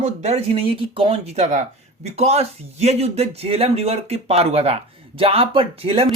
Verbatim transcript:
दर्ज ही नहीं है कि कौन जीता था, बिकॉज ये युद्ध झेलम रिवर के पार हुआ था, जहां पर झेलम